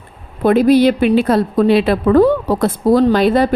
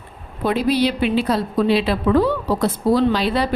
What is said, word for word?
పొడి బియ్య పిండి కలుపుకునేటప్పుడు ఒక స్పూన్ మైదా